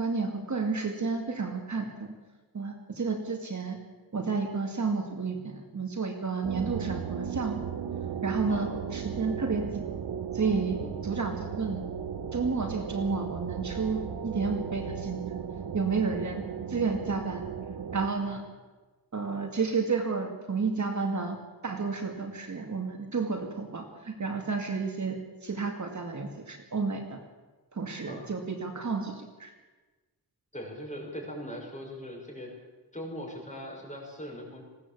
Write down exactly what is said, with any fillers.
观念和个人时间非常的看重。呃，我记得之前我在一个项目组里边，我们做一个年度审核项目，然后呢时间特别紧，所以组长就问我，周末这个周末我们出一点五倍的薪资，有没有人自愿加班？然后呢，呃，其实最后同意加班的大多数都是我们中国的同胞，然后像是一些其他国家的，尤其是欧美的同事就比较抗拒这个事。对，就是对他们来说，就是这个周末是他是他私人的空，